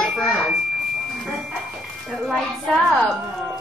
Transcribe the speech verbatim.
It lights up.